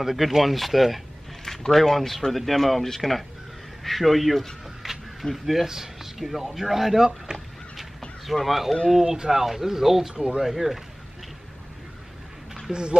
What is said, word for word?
The good ones, the gray ones for the demo, I'm just gonna show you with this. Just get it all dried up. This is one of my old towels. This is old school right here. This is like